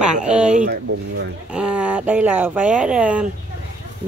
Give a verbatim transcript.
bạn ơi, à, đây là vé